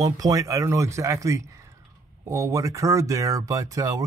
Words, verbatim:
One point, I don't know exactly well, what occurred there, but uh, we're